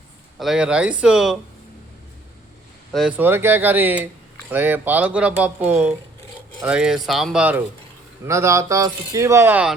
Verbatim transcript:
అలాగే రైసు, అలాగే సోరకాయ కర్రీ, అలాగే పాలకూర పప్పు, అలాగే సాంబారు. అన్నదాత సుఖీభవ.